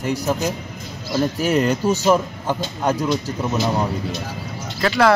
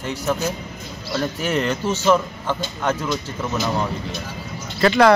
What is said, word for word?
થઈ શકે અને તે હેતુસર આજરોજ ચિત્ર બનાવવામાં આવી ગયા છે। કેટલા